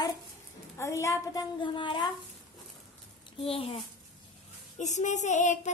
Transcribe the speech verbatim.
और अगला पतंग हमारा ये है, इसमें से एक